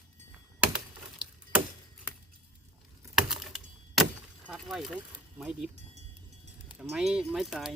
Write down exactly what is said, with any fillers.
คัดไว้เลยไม้ดิบแต่ไม้ไม้ตาย